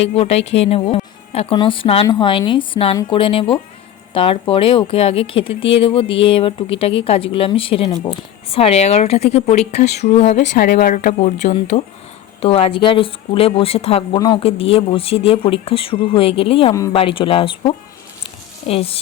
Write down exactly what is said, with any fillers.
দেখবো ওটাই খেয়ে নেব। এখনও স্নান হয়নি, স্নান করে নেব, তারপরে ওকে আগে খেতে দিয়ে দেবো, দিয়ে এবার টুকিটাকি কাজগুলো আমি সেরে নেব। সাড়ে এগারোটা থেকে পরীক্ষা শুরু হবে সাড়ে বারোটা পর্যন্ত। তো আজকে আর স্কুলে বসে থাকবো না, ওকে দিয়ে বসিয়ে দিয়ে পরীক্ষা শুরু হয়ে গেলেই আমি বাড়ি চলে আসবো। এসে